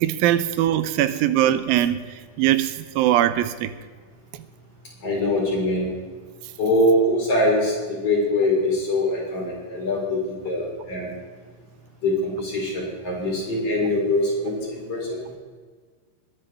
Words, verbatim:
It felt so accessible and yet so artistic. I know what you mean. Oh, Kusai's The Great Wave is so iconic. I love the detail and the composition. Have you seen any of those prints in person?